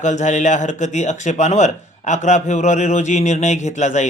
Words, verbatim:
दाखल झालेल्या हरकती आक्षेपांवर अकरा फेब्रुवारी रोजी निर्णय घेतला जाईल।